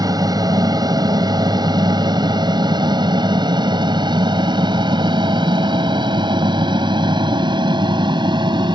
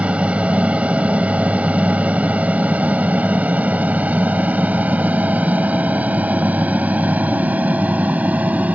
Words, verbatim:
(no speech)